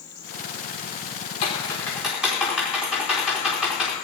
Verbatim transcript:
(no speech)